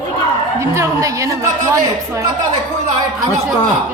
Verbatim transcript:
님들 근데 얘는 왜 보안이 없어요? 맞다.